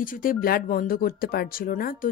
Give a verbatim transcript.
কিছুতে ব্লাড বন্ধ করতে পারছিল না। তো